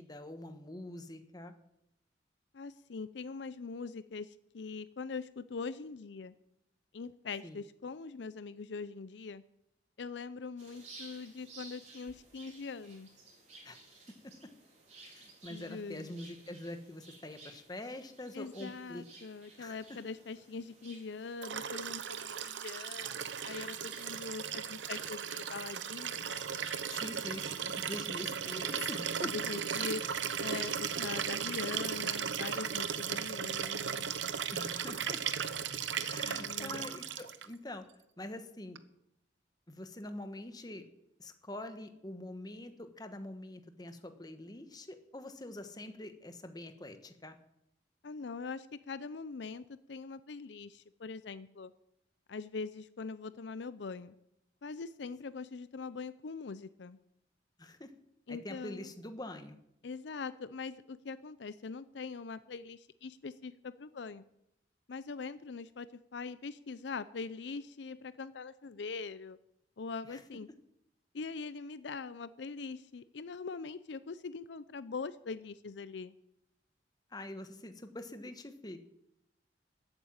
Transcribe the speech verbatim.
ou uma música? Assim, tem umas músicas que quando eu escuto hoje em dia, em festas Sim. com os meus amigos de hoje em dia, eu lembro muito de quando eu tinha uns quinze anos. Mas era o quê? As Juro. músicas da que você saía para as festas ou ou Exato, aquela época das festinhas de quinze anos, todo mundo fazendo quinze anos, aí era todo mundo fazendo festa de baladinha. Britney Spears, é, essa da Rihanna, várias músicas da Rihanna. Ai, então, mas assim, você normalmente escolhe o momento, cada momento tem a sua playlist ou você usa sempre essa bem eclética? Ah não, eu acho que cada momento tem uma playlist. Por exemplo, às vezes quando eu vou tomar meu banho, quase sempre eu gosto de tomar banho com música. Aí tem a Então, playlist do banho. exato, mas o que acontece? Eu não tenho uma playlist específica para o banho, mas eu entro no Spotify e pesquiso, ah, playlist para cantar no chuveiro ou algo assim. E aí ele me dá uma playlist e normalmente eu consigo encontrar boas playlists ali. Aí você se super se identifica.